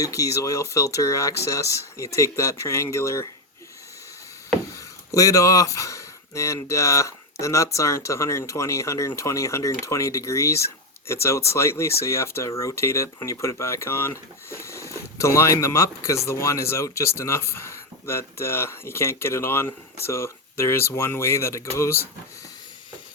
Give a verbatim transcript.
Suzuki's oil filter access. You take that triangular lid off, and uh, the nuts aren't one twenty, one twenty, one twenty degrees. It's out slightly, so you have to rotate it when you put it back on to line them up, because the one is out just enough that uh, you can't get it on. So there is one way that it goes.